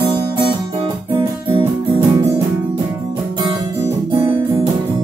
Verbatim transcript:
(no speech)